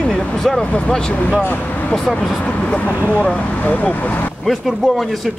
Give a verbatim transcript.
яку зараз назначили на посаду заступника прокурора області. Ми стурбовані ситуацією.